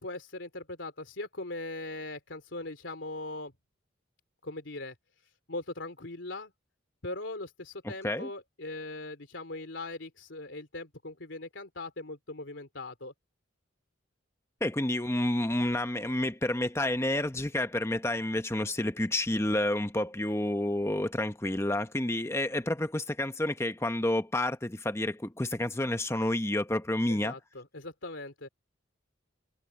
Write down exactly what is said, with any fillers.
può essere interpretata sia come canzone, diciamo, come dire, molto tranquilla, però allo stesso Okay. tempo, ehm, diciamo i lyrics e il tempo con cui viene cantata è molto movimentato. E quindi un una me me per metà energica e per metà invece uno stile più chill, un po' più tranquilla. Quindi è è proprio questa canzone che quando parte ti fa dire: "Q questa canzone sono io, è proprio mia"? Esatto, esattamente.